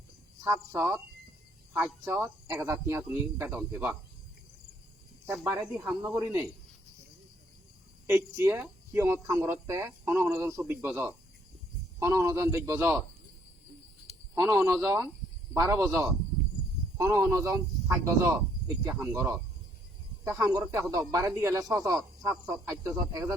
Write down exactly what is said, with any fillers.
সাতশত পাঁচশত এক হাজার টিয়া তুমি বেতন পেবা বারে দি হাম নগরী নেই এই চেয়ে সিয়ঙত কাম করতে হন হনজন চব্বিশ বছর হন হনজন বিশ বছর হন হনজন বারো বছর হন হনজন সাত বছর এতিয়া হাম ঘৰত তে হাম ঘৰত বাৰে দি গেলে ছশত সাতশত আঠশত এক হাজাৰ